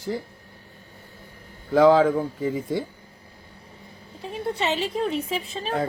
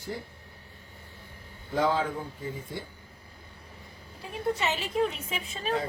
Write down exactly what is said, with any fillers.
Flower এবং কেরিতে। এটা কিন্তু চাইলে কেউ রিসেপশনেও